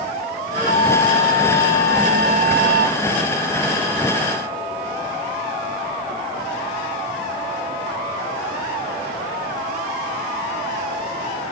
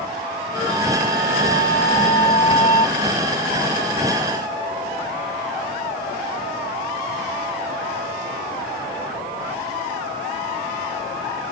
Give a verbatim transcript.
(no speech)